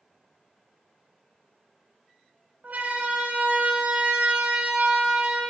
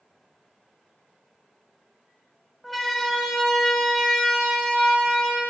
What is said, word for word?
(no speech)